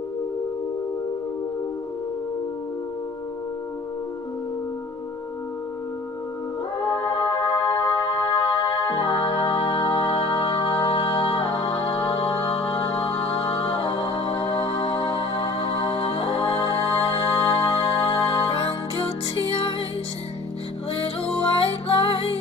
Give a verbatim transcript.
Guilty eyes and little white lies.